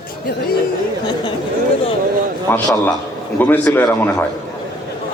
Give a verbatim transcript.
মাশাআল্লাহ, ঘুমিয়েছিল এরা মনে হয়।